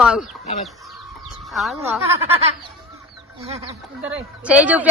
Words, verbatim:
చేయి చూపి